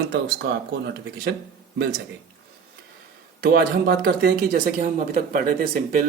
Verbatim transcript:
तो उसका आपको नोटिफिकेशन मिल सके। तो आज हम बात करते हैं कि जैसे कि हम अभी तक पढ़ रहे थे सिंपल